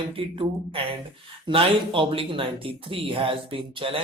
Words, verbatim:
ninety-two and nine oblique ninety-three has been challenged